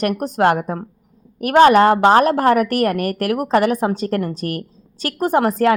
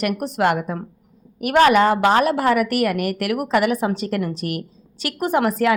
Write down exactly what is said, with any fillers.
కు స్వాగతం. ఇవాళ బాలభారతి అనే తెలుగు కథల సంచిక నుంచి చిక్కు సమస్య